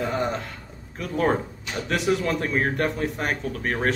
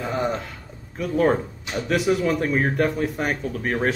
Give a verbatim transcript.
Uh, good Lord. Uh, this is one thing where you're definitely thankful to be a race